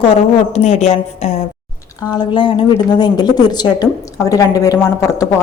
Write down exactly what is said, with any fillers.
കുറവ് വോട്ട് നേടിയ ആളുകളെയാണ് വിടുന്നതെങ്കിൽ തീർച്ചയായിട്ടും അവർ രണ്ടുപേരുമാണ് പുറത്തു പോകാൻ